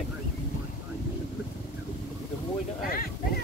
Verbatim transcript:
Mùi nữa.